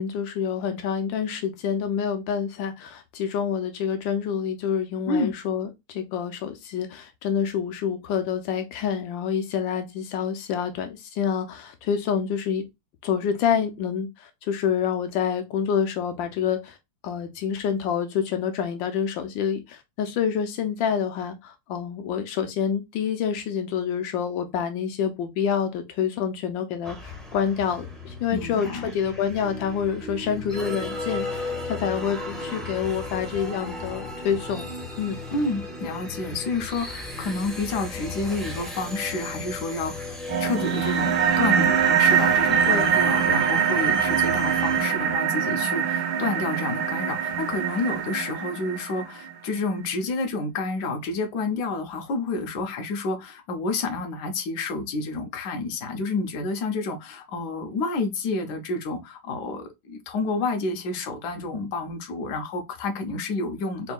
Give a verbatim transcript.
就是有很长一段时间都没有办法集中我的这个专注力，就是因为嗯。说这个手机真的是无时无刻都在看，然后一些垃圾消息啊、短信啊、推送，就是一总是在能就是让我在工作的时候把这个呃精神头就全都转移到这个手机里。那所以说现在的话，嗯，我首先第一件事情做的就是说我把那些不必要的推送全都给它关掉了。因为只有彻明白。底的关掉它，或者说删除这个软件，它才会不去给我发这样的推送。嗯。嗯，了解。所以说可能比较直接的一个方式，还是说要彻底的这种断离，是吧？这种关掉，然后会是最大的方式，让自己去断掉这样的干扰。那可能有的时候就是说，就这种直接的这种干扰，直接关掉的话，会不会有的时候还是说，呃，我想要拿起手机这种看一下？就是你觉得像这种呃外界的这种呃通过外界一些手段这种帮助，然后它肯定是有用的。